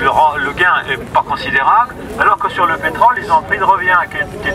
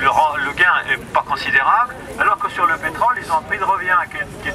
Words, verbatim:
Le, le gain n'est pas considérable, alors que sur le pétrole, ils ont un prix de revient qui est, qui est